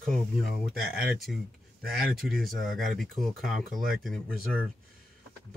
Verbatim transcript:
cool, you know, with that attitude. The attitude is uh, got to be cool, calm, collect, and reserved.